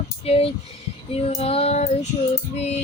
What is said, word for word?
You are should be